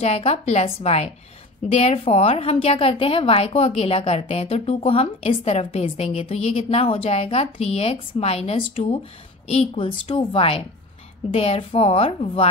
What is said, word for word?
जाएगा plus Y. Therefore हम क्या करते हैं, y को अकेला करते हैं, तो टू को हम इस तरफ भेज देंगे, तो ये कितना हो जाएगा three x minus two equals to Y. Therefore